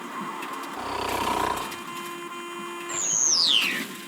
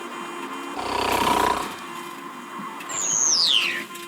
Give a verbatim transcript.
(no speech)